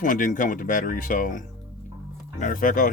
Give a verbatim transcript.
one didn't come with the battery, so matter of fact, I'll